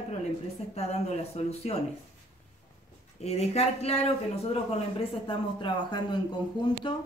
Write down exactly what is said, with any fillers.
pero la empresa está dando las soluciones. Eh, dejar claro que nosotros con la empresa estamos trabajando en conjunto.